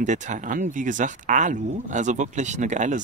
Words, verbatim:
Detail an. Wie gesagt, Alu, also wirklich eine geile